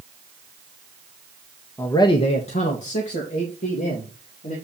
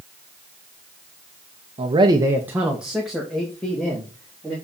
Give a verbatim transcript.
Already they have tunneled six or eight feet in.